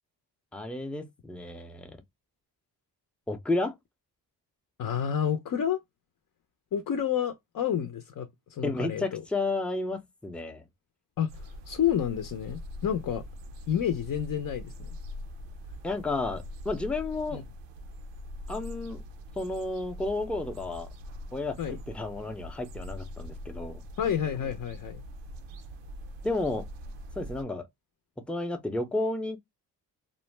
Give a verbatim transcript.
あれですね。オクラ。ああ、オクラオクラは合うんですか、そえ、のカめちゃくレーと。ちゃ合いますね。あ、そうなんですね。なんか、イメージ全然ないですね。なんか、まあ自分も、うん。あん、その、子供の頃とかは、親がはい。作ってたものには入ってはなかったんですけど、はいはいはいはいはい。でも、そうですね、なんか、大人になって旅行に行っ